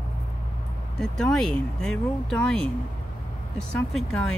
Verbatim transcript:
They're dying. They're all dying. There's something going